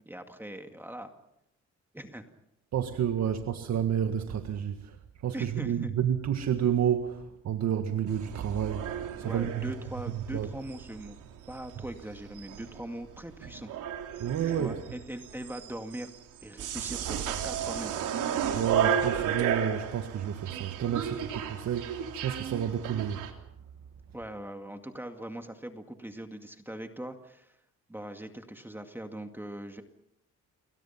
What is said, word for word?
Et après, voilà. Je pense que, ouais, je pense que c'est la meilleure des stratégies. Je pense que je vais, je vais lui toucher deux mots en dehors du milieu du travail. Ça va Ouais, lui- deux, trois, deux, Ouais, trois mots seulement. Pas trop exagéré, mais deux, trois mots très puissants. Tu ouais, vois, elle, elle, elle va dormir et réfléchir sur quatre fois même. ouais, je pense, ouais, je pense que je vais faire ça. Je te remercie pour tes conseils. Je pense que ça va beaucoup m'aider. Ouais, ouais, ouais. En tout cas, vraiment, ça fait beaucoup plaisir de discuter avec toi. Bah, j'ai quelque chose à faire, donc euh, je,